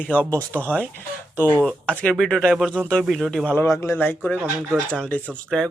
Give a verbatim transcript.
দেখে অভ্যস্ত হয়। তো আজকের ভিডিওটা এ পর্যন্ত। ভিডিওটি ভালো লাগলে লাইক করে কমেন্ট করে চ্যানেলটি সাবস্ক্রাইব